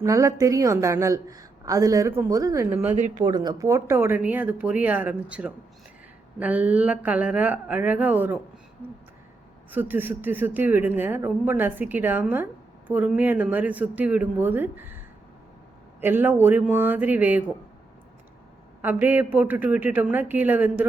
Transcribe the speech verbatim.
நல்லா தெரியும் அந்த அனல். அதில் இருக்கும்போது இந்த மாதிரி போடுங்க. போட்ட உடனே அது பொரிய ஆரம்பிச்சிடும். நல்ல கலராக அழகாக வரும். சுற்றி சுற்றி சுற்றி விடுங்க. ரொம்ப நசுக்கிடாமல் பொறுமையாக இந்த மாதிரி சுற்றி விடும்போது எல்லாம் ஒரு மாதிரி வேகும். அப்படியே போட்டுட்டு விட்டுட்டோம்னா கீழே வெந்துடும்.